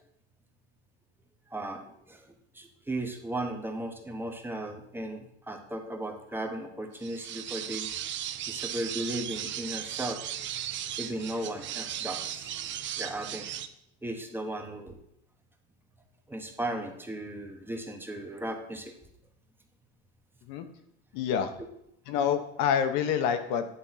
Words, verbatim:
Uh, he is one of the most emotional and uh, talk about grabbing opportunities before they disappear, believing in yourself even no one else does. Yeah, I think he's the one who inspired me to listen to rap music. Mhm. Yeah. You know, I really like what